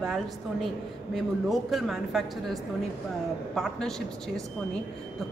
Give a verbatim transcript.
valves తోని మేము local manufacturers తోని పార్ట్నర్షిప్స్ చేసుకొని